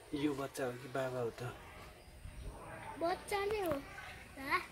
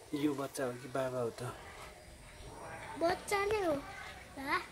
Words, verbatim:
यो बच्चा हो कि बाबा हो त? बच्चा नै हो।